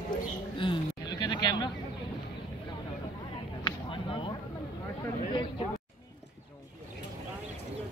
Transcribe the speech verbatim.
Mm. Look at the camera. One more.